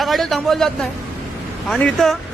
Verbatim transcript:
गाड्या थांबवलं जात नाही आणि इथं